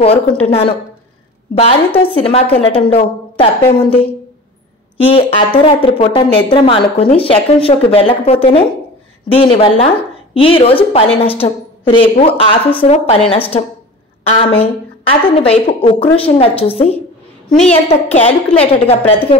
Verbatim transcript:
కోరుకుంటున్నాను. భార్యతో సినిమాకెళ్లటంలో తప్పేముంది? ఈ అర్ధరాత్రి పూట నిద్ర మానుకుని సెకండ్ షోకి వెళ్ళకపోతేనే దీనివల్ల ఈరోజు పని నష్టం, రేపు ఆఫీసులో పని నష్టం. ఆమె అతని వైపు ఉక్రోషంగా చూసి, నీ ఎంత క్యాలిక్యులేటెడ్గా బ్రతికే